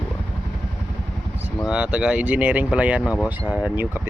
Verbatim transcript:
Sa mga taga-engineering pala yan mga boss, sa New Capital.